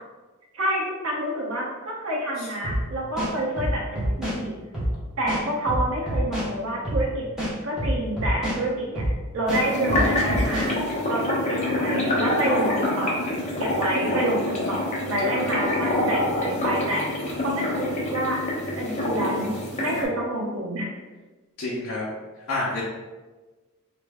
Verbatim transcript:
ใช่ตั๊กรู้สึกว่าก็เคยทำนะแล้วก็เคยช่วยแบบเต็มที่แต่พวกเขาไม่เคยมองเลยว่าธุรกิจก็จริงแต่ธุรกิจเนี่ยเราได้เงินมาเราต้องไปทำอะไรแล้วไปลงทุนต่อเก็บไว้ไปลงทุนต่อรายได้หายไปแต่ไปแต่เขาไม่เคยคิดว่าเป็นทำแล้วไม่เคยต้องลงทุนนะจริงครับอ่าเดี๋ยว